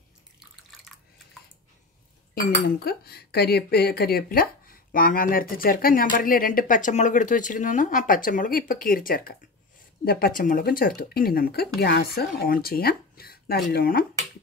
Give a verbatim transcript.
ഇനി നമുക്ക് കരിവേപ്പ് കരിവേപ്പില വാങ്ങാൻ നേരത്തെ ചേർക്കാം. ഞാൻ പറഞ്ഞില്ലേ രണ്ട് പച്ചമുളക് എടുത്ത് വെച്ചിരുന്നു. ആ പച്ചമുളക് ഇപ്പം കീറി ചേർക്കാം. ഇത് പച്ചമുളകും ചേർത്തു. ഇനി നമുക്ക് ഗ്യാസ് ഓൺ ചെയ്യാം. നല്ലോണം